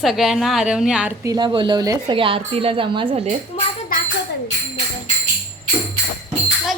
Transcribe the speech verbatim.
सगळ्यांना आरवने आरतीला बोलवले, सगळे आरतीला जमा झाले.